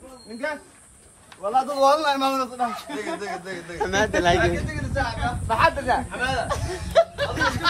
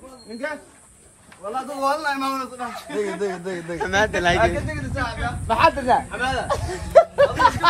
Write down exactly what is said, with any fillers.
Enggak. والله ده والله ما نطلع. دقيقة دقيقة دقيقة. ما حد لاقي. ما حد لاقي.